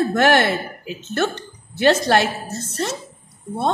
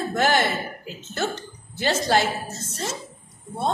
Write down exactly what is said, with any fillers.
bird. It looked just like the sun. Wow!